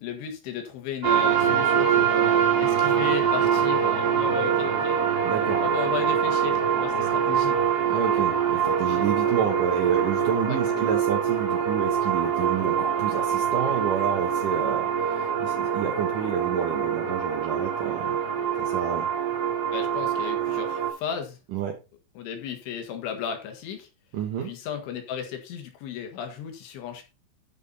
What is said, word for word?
Le but, c'était de trouver une, heu, solution pour, heu, esquiver, partir, heu ouais, ouais, OK, OK. D'accord. Ah bah, on va y réfléchir, voir ses stratégies. Ah OK, la stratégie d'évitement quoi et heu, justement lui, Ouais. est-ce qu'il a senti du coup, est-ce qu'il est devenu encore plus insistant ou alors il s'est, heu, il s'est il a compris, il a dit: «Bon allez, moi maintenant je j'arrête, heu, ça sert à rien»? Bah, je pense qu'il y a eu plusieurs phases. Mouais. Au début, il fait son blabla classique, Mmh mh. puis il sent qu'on n'est pas réceptif, du coup il rajoute, il surenchérit